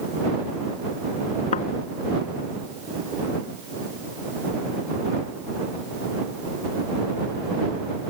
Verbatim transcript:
(no speech)